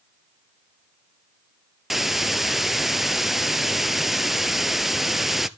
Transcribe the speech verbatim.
(no speech)